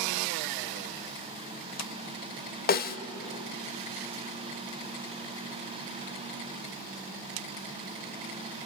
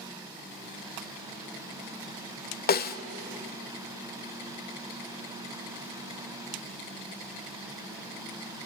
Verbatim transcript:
(no speech)